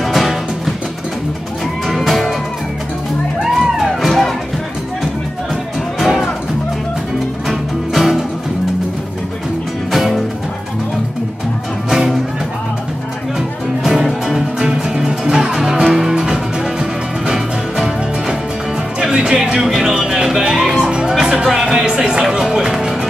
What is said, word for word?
Timothy J. Dugan on that bass. Mister Brian May, say something real quick.